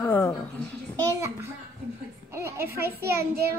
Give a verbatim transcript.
Oh. And, and if I see a